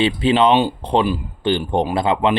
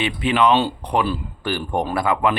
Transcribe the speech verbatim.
พี่น้องคนตื่นผงนะครับวันนี้